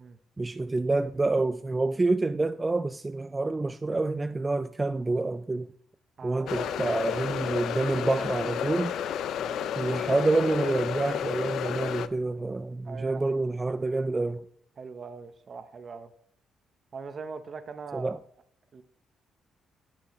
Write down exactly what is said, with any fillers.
مش اوتيلات بقى، وفي هو في اوتيلات اه، بس الحوار المشهور قوي هناك اللي هو الكامب بقى وكده. هو انت اه. بتبقى قاعدين قدام البحر على طول. الحوار ده برضه ما بيرجعك لأيام زمان وكده، فأنا شايف ايوه برضه إن الحوار ده جامد أوي. حلو قوي الصراحه، حلو قوي. انا زي ما قلت لك انا. فلا